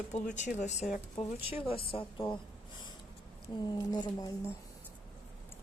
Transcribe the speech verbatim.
Получилося, як получилося, то м, нормально.